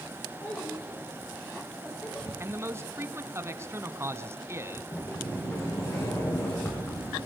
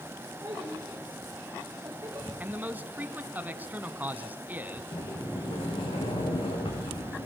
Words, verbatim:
And the most frequent of external causes is